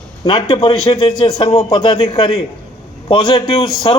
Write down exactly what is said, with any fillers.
नाट्य परिषदेचे सर्व पदाधिकारी पॉझिटिव्ह सर्व